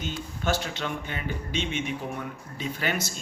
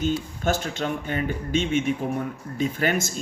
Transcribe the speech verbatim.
the first term and D be the common difference